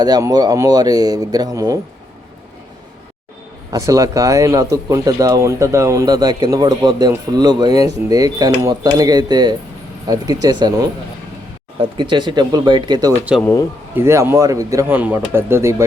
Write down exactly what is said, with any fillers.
అదే అమ్మ అమ్మవారి విగ్రహము. అసలు ఆ కాయను అతుక్కుంటుందా ఉంటుందా ఉండదా కింద పడిపోద్దేమో ఫుల్ భయం వేసింది. కానీ మొత్తానికైతే అతికిచ్చేసాను. అతికిచ్చేసి టెంపుల్ బయటకైతే వచ్చాము. ఇదే అమ్మవారి విగ్రహం అనమాట, పెద్దది.